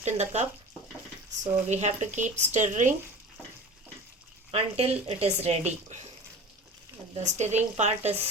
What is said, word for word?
in the cup. So we have to keep stirring until it is ready. The stirring part is